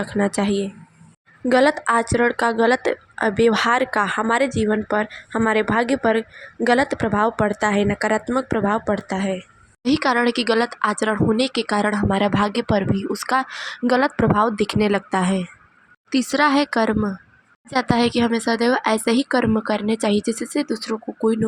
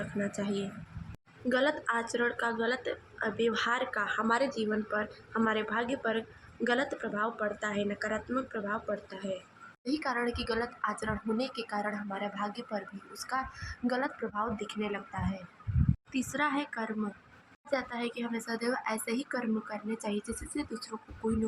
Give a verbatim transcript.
रखना चाहिए। गलत आचरण का, गलत व्यवहार का हमारे जीवन पर, हमारे भाग्य पर गलत प्रभाव पड़ता है, नकारात्मक प्रभाव पड़ता है। यही कारण है कि गलत आचरण होने के कारण हमारा भाग्य पर भी उसका गलत प्रभाव दिखने लगता है। तीसरा है कर्म। जाता है कि हमें सदैव ऐसे ही कर्म करने चाहिए जिससे दूसरों को कोई